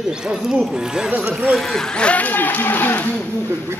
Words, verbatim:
По звуку, я закрою, по звуку,